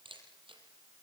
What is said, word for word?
(no speech)